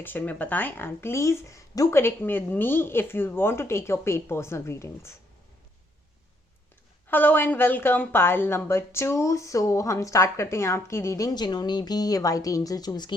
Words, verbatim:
Section में बताएं and please do connect with me if you want to take your paid personal readings. Hello and welcome, pile number two. सो हम start करते हैं आपकी reading. जिन्होंने भी ये वाइट एंजल चूज की